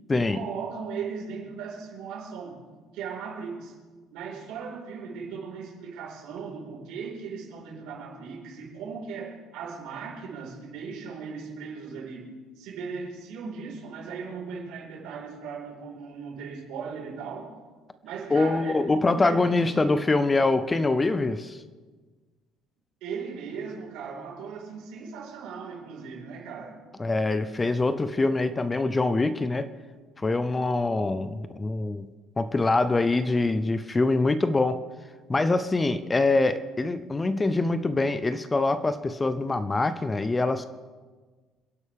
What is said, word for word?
Tem. colocam eles dentro dessa simulação, que é a Matrix. Na história do filme tem toda uma explicação do porquê que eles estão dentro da Matrix e como que é as máquinas que deixam eles presos ali se beneficiam disso, mas aí eu não vou entrar em detalhes para não, não, não ter spoiler e tal. Mas, cara, é O, o muito bom. protagonista do filme é o Keanu Reeves? Ele mesmo, cara, um ator assim sensacional, inclusive, né, cara? É, ele fez outro filme aí também, o John Wick, né? Foi um, um compilado aí de, de filme muito bom. Mas assim, é, ele, eu não entendi muito bem. Eles colocam as pessoas numa máquina e elas